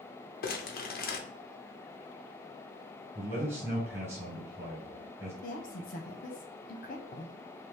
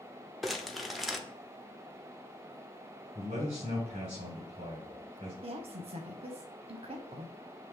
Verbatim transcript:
Let us now pass on to play. As the accent suck, it was incredible.